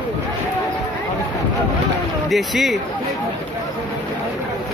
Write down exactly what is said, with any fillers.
देशी